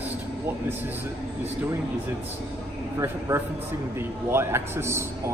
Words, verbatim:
What this is, is doing is it's referencing the y-axis